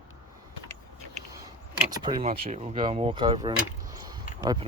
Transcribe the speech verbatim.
That's pretty much it. We'll go and walk over and open